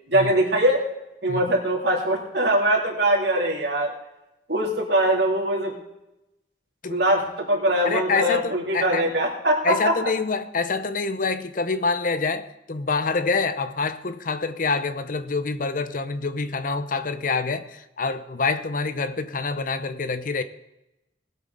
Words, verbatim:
जाके दिखाइए हिम्मत है तो पासपोर्ट। मैं तो कहा गया अरे यार कुछ तो कहा है तो वो मुझे लास्ट तो पकड़ा है ऐसा तो का ऐसा तो नहीं हुआ ऐसा तो नहीं हुआ है कि कभी मान लिया जाए तुम बाहर गए और फास्ट फूड खा करके आ गए, मतलब जो भी बर्गर चाउमीन जो भी खाना हो खा करके आ गए और वाइफ तुम्हारी घर पे खाना बना करके रखी रही